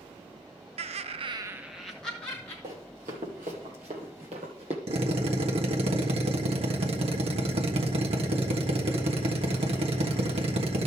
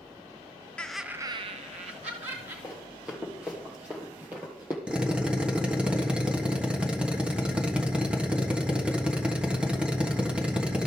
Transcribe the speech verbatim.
(no speech)